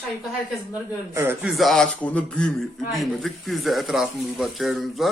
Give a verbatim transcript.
Yukarı herkes bunları görmüş. Evet, biz de ağaç konuda büyümü, büyümedik. Biz de etrafımızda, çevremizde